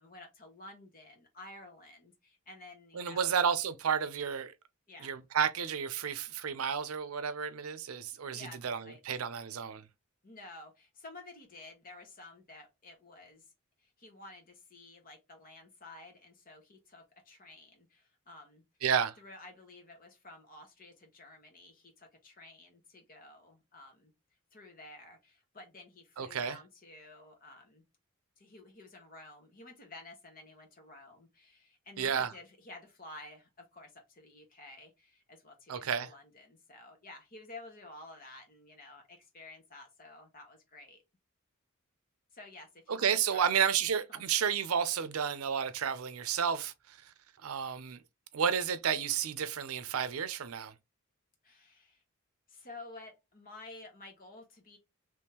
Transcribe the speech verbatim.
I went up to London, Ireland, and then, you And was know that also part of your Yeah. your package or your free f free miles or whatever it is is or is he Yeah, did that on totally. paid on on his own? No, some of it he did, there was some that it was he wanted to see, like, the land side, and so he took a train, um, Yeah. through I believe it was from Austria to Germany, he took a train to go, um, through there, but then he flew Okay. down to, um, to he he was in Rome. He went to Venice and then he went to Rome, and then he Yeah. did he had to fly, of course, up to the UK as well too to go to Okay. London, so, yeah, he was able to do all of that and, you know, experience that, so that was great. So, yes, if you Okay, do so, I mean, I'm travel sure I'm sure you've also done a lotta traveling yourself, um, what is it that you see differently in five years from now? So, what my my goal to be